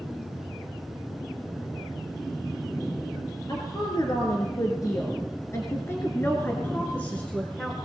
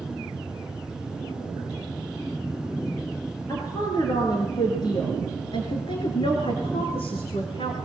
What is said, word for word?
I pondered on a good deal, and could think of no hypothesis to account